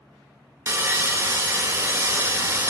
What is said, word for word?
(no speech)